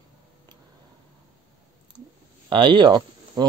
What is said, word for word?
Aí, ó,